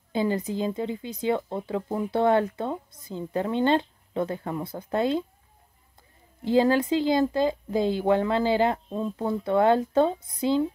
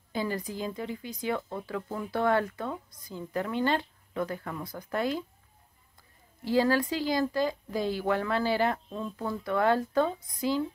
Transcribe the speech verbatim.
En el siguiente orificio otro punto alto sin terminar, lo dejamos hasta ahí. Y en el siguiente de igual manera un punto alto sin